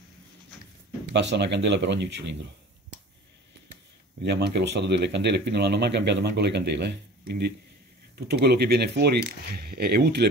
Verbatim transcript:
Basta una candela per ogni cilindro. Vediamo anche lo stato delle candele, qui non hanno mai cambiato manco le candele, eh? Quindi tutto quello che viene fuori è, è utile